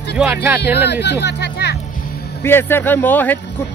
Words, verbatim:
ยวดชาเจนแล้วมีชูเปียเซอร์เคยโม่เฮ็ดกุด